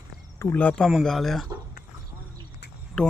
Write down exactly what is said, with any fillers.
ਢੂਲਾ ਆਪਾਂ ਮੰਗਾ ਲਿਆ।